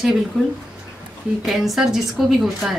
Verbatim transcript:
बिल्कुल कि कैंसर जिसको भी होता है